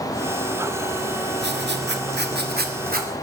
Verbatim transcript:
(no speech)